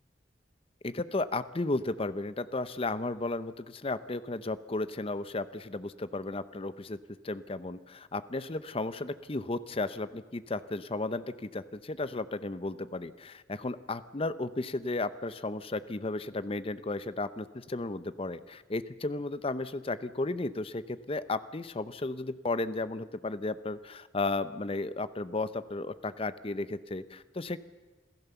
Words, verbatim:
এটা তো আপনি বলতে পারবেন। এটা তো আসলে আমার বলার মতো কিছু না। আপনি ওখানে জব করেছেন, অবশ্যই আপনি সেটা বুঝতে পারবেন। আপনার অফিসের সিস্টেম কেমন। আপনি আসলে সমস্যাটা কি হচ্ছে, আসলে আপনি কি চাচ্ছেন, সমাধানটা কি চাচ্ছেন, সেটা আসলে আপনাকে আমি বলতে পারি। এখন আপনার অফিসে যে আপনার সমস্যা কিভাবে সেটা মেইনটেইন করে, সেটা আপনার সিস্টেমের মধ্যে পড়ে। এই সিস্টেমের মধ্যে তো আমি আসলে চাকরি করিনি। তো সেক্ষেত্রে আপনি সমস্যাগুলো যদি পড়েন, যেমন হতে পারে যে আপনার আ মানে আপনার বস আপনার টাকা আটকিয়ে রেখেছে। তো সে